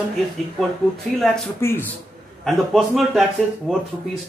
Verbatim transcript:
is equal to three lakhs rupees and the personal tax is worth rupees